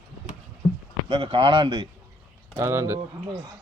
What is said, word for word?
ഇതൊക്കെ കാണാണ്ട് കാണാണ്ട്